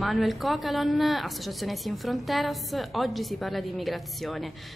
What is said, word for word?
Manuel Cocalon, Associazione Sin Fronteras. Oggi si parla di immigrazione.